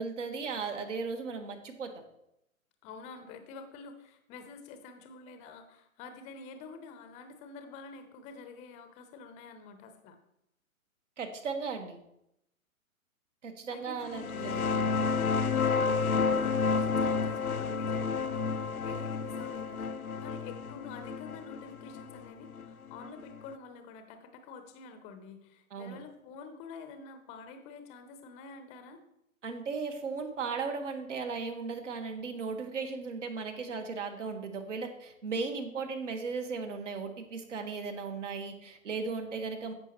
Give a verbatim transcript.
తగులుతది. ఆహ్, అదే రోజు మనం మర్చిపోతాం. అవునవును. ప్రతి ఒక్కళ్ళు మెసేజ్ చేసాం చూడలేదా? అది ఇదని ఏదో ఒకటి అలాంటి సందర్భాలను ఎక్కువగా జరిగే అవకాశాలున్నాయన్నమాట అసల. ఖచ్చితంగా అండి. ఖచ్చితంగా అయితే అలాంటివి జరుగుతాయి. రోజు రోజు చాలా చాలా వరకే జరిగాయండి. ఏదో ఒక మిస్ అవుతాయి కదా! కానీ ఎక్కువగా అధికంగా నోటిఫికేషన్స్ అనేవి ఆన్‌లో పెట్టుకోవడం వల్ల కూడా టక టక వచ్చినాయనుకోండి, అవును. దానివల్ల ఫోను కూడా ఏదన్నా పాడైపోయే ఛాన్సెస్ ఉన్నాయంటారా? అంటే ఫోను పాడవడం అంటే అలా ఏమి ఉండదు కానండి. నోటిఫికేషన్స్ ఉంటే మనకే చాలా చిరాకుగా ఉంటుంది. ఒకవేళ మెయిన్ ఇంపార్టెంట్ మెసేజెస్ ఏమైనా ఉన్నాయి, ఓటీపీస్ కానీ ఏదైనా ఉన్నాయి. లేదు అంటే గనక